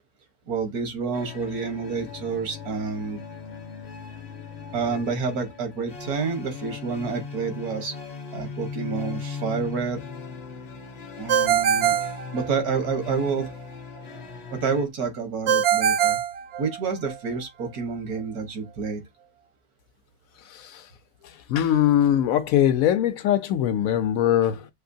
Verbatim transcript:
Well, these ROMs were the emulators, and and I had a, a great time. The first one I played was uh, Pokemon Fire Red, um, but I, I, I, I will but I will talk about it later. Which was the first Pokemon game that you played? Hmm. Okay, let me try to remember.